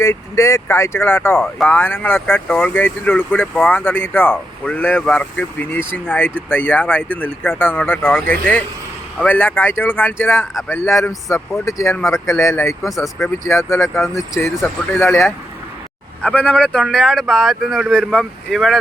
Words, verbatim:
ഗേറ്റിന്റെ കാഴ്ചകളാട്ടോ. വാഹനങ്ങളൊക്കെ ടോൾ ഗേറ്റിന്റെ ഉള്ളിൽ കൂടെ പോകാൻ തുടങ്ങിട്ടോ. ഫുള്ള് വർക്ക് ഫിനിഷിംഗ് ആയിട്ട് തയ്യാറായിട്ട് നിൽക്കട്ടോ നമ്മുടെ ടോൾ ഗേറ്റ്. അപ്പോൾ എല്ലാ കാഴ്ചകളും കാണിച്ചു തരാം. അപ്പോൾ എല്ലാവരും സപ്പോർട്ട് ചെയ്യാൻ മറക്കല്ലേ. ലൈക്കും സബ്സ്ക്രൈബും ചെയ്യാത്തവരൊക്കെ ഒന്ന് ചെയ്ത് സപ്പോർട്ട് ചെയ്താളിയാ. അപ്പോൾ നമ്മുടെ തൊണ്ടയാട് ഭാഗത്ത് നിന്ന് ഇവിടെ വരുമ്പം ഇവിടെ